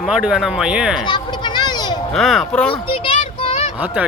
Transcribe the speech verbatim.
மாடு வேணாமா? ஏன்? ஆ அப்புறம் ஆத்தா